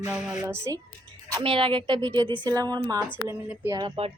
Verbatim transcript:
আমরাও ভালো আছি। আমি এর আগে একটা ভিডিও দিয়েছিলাম আমার মা ছেলে মিলে পেয়ারা পাড়